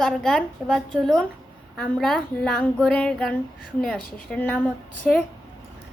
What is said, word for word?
আর গান। এবার চলুন আমরা লাঙ্গলের গান শুনে আসি। সেটার নাম হচ্ছে